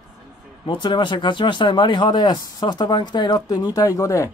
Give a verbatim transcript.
もつれました。勝ちましたマリホです。ソフトバンク対ロッテにたいごで